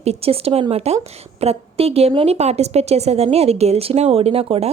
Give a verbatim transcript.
పిచ్చి ఇష్టం అనమాట. ప్రతి గేమ్లోని పార్టిసిపేట్ చేసేదాన్ని, అది గెలిచినా ఓడినా కూడా.